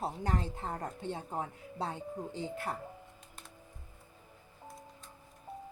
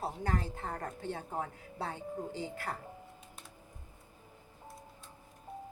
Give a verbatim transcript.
ของนายทารอทพยากรณ์บายครูเอค่ะ